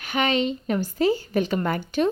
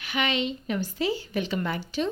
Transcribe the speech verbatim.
hi నమస్తే welcome back to